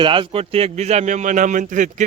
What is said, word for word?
રાજકોટ થી એક બીજા મહેમાન આમંત્રિત